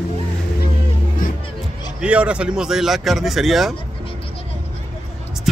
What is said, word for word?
Y ahora salimos de la carnicería.